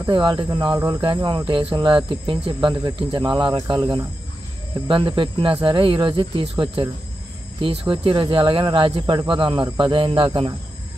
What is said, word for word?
వాళ్ళకి నాలుగు రోజులు కానీ మమ్మల్ని స్టేషన్లో తిప్పించి ఇబ్బంది పెట్టించారు. నానా రకాలుగా ఇబ్బంది పెట్టినా సరే ఈరోజు తీసుకొచ్చారు. తీసుకొచ్చి ఈరోజు ఎలాగైనా రాజీ పడిపోదాం అన్నారు పది అయిన దాకా.